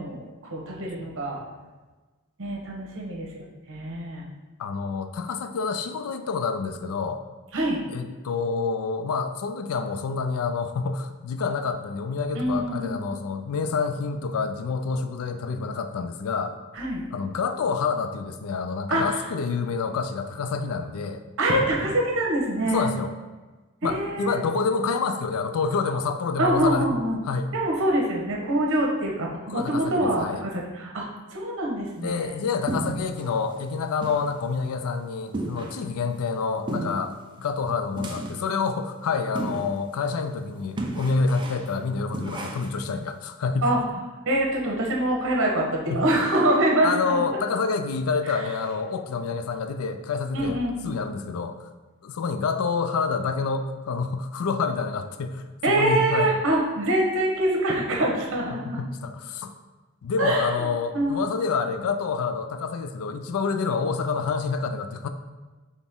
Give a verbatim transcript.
こう食べるのが、ね、楽しみですよね。あの、高崎は仕事で行ったことあるんですけど、はい。えっと、まあ、その時はもうそんなにあの、時間なかったんで、お土産とか、あれ、あうん。の、その、名産品とか地元の食材食べる暇なかったんですが、はい。あの、ガトー原田っていうですね、あの、なんかラスクであ、有名なお菓子が高崎なんで、あれ、高崎なんですね。そうなんですよ。えまあ、今どこでも買えますけどね、あの、東京でも札幌でも大阪でも。うんうんうんうん。はい。でもそうですよね。工場っていうか、これはもともと高崎です。はい。は高崎。あ、そうなんですで、ね。ジェイアール 高崎駅の駅中のなんかお土産屋さんに、その地域限定のなんかガトーハラのものがあって、それを、はい、あの、会社員の時にお土産で買って帰ったらみんな喜んでくれました。特に女子社員が。はい。あ、えー、ちょっと私も買えばよかったって今思いました。あの、高崎駅行かれたらね、あの、大きなお土産屋さんが出て、改札出うんてすぐにあるんですけど、そこにガトーハラダだけの、あの、フロアみたいなのがあって、えそこに、はい、ー、あ、全然気づかなかった。した。でも、あの、うん。噂ではあれ、ガトーハラダの高崎ですけど、一番売れてるのは大阪の阪神百貨店だって。